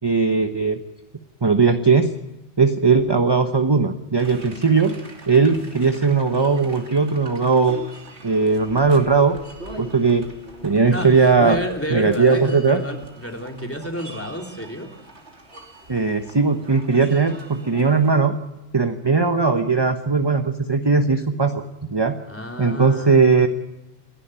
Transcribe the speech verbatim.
eh, bueno, tú digas quién es, es el abogado Saul Goodman, ya que al principio él quería ser un abogado como cualquier otro, un abogado eh, normal, honrado, puesto que tenía una historia de, de negativa por detrás. Perdón, perdón, ¿quería ser honrado? ¿En serio? Eh, sí, porque él quería tener, porque tenía un hermano que también era abogado y que era súper bueno, entonces él quería seguir sus pasos, ¿ya? Ah. Entonces,